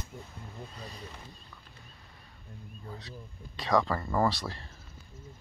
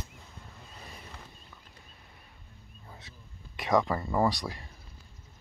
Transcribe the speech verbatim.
Capping nicely.